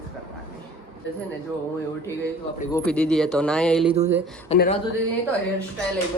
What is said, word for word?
છે ને જો હું ઉઠી ગઈ છું, આપણી ગોપી દીદીએ તો નાઈ લીધું છે અને રાધુ દીદી તો હેર સ્ટાઈલ